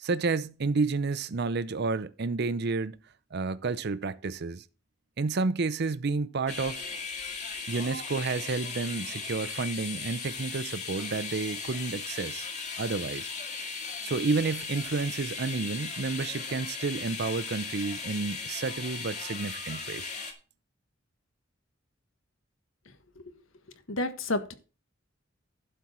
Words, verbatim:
such as indigenous knowledge or endangered uh, cultural practices. In some cases, being part of UNESCO has helped them secure funding and technical support that they couldn't access otherwise. So, even if influence is uneven, membership can still empower countries in subtle but significant ways. That sub-